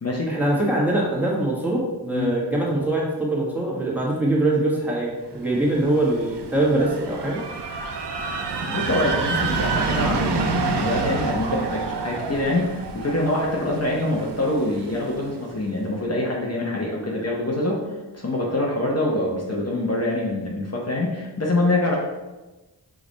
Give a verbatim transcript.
ماشي. احنا على فكره عندنا عندنا في المنصوره، آه، جامعه المنصوره، احنا في طب المنصوره ما عندوش بيجيب دلوقتي جثث حقيقيه، جايبين اللي هو التمام بلاستيك او حاجه. بص هو الفكرة مش محتاجة عربي، ده يعني حاجات حاجات كتير يعني. الفكرة إن هو حتى في القصر العيني هم بطلوا ياخدوا قصص مصريين، يعني المفروض أي حد بيعمل حريق أو كده بياخدوا قصصه، بس هم بطلوا الحوار ده وبقوا بيستوردوه من بره يعني من من فترة يعني. بس المهم نرجع